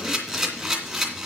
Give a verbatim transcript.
(no speech)